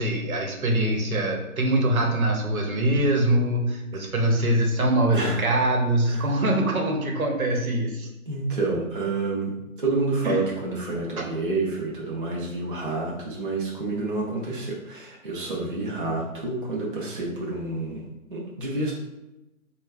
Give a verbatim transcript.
sei, a experiência tem muito rato nas ruas mesmo, os franceses são mal educados, como, como que acontece isso? Então, hã, todo mundo fala que quando foi na Torre Eiffel e tudo mais, viu ratos, mas comigo não aconteceu. Eu só vi rato quando eu passei por um um devia